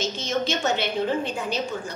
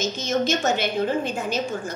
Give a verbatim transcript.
योग्य पर्याय निवडून विधाने पूर्ण